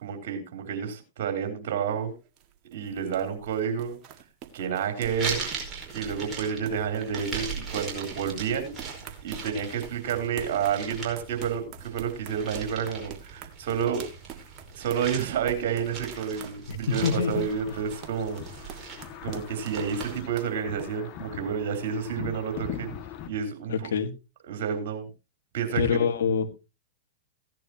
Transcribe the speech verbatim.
como que, como que ellos estarían de trabajo y les dan un código que nada que ver, y luego pues ellos dejan el de ellos, y cuando volvían y tenían que explicarle a alguien más qué fue lo, qué fue lo que hicieron ahí, fuera como, solo, solo ellos saben que hay en ese código. Yo he pasado, entonces como, como que si hay este tipo de desorganización, como que bueno, ya si eso sirve no lo toquen, y es un Ok, poco, o sea, uno piensa que, pero